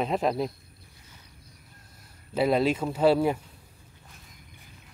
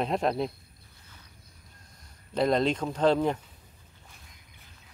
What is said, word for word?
hết rồi anh em. Đây là ly không thơm nha.